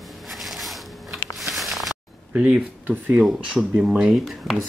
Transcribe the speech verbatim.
Lift to fill should be made.